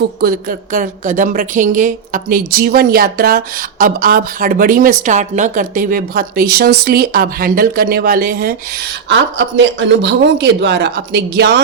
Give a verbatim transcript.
कर कदम रखेंगे। अपने जीवन यात्रा अब आप हड़बड़ी में स्टार्ट न करते हुए बहुत पेशेंसली आप हैंडल करने वाले हैं। आप अपने अनुभवों के द्वारा, अपने ज्ञान